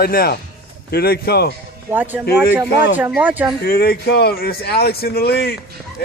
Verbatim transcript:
Right now, here they come. Watch them, watch them, watch them, watch them. Here they come. It's Alex in the lead.